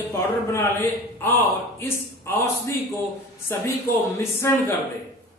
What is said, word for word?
Powder बना ले और इस औषधि को सभी को मिश्रण कर दे।